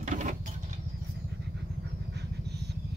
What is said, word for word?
(no speech)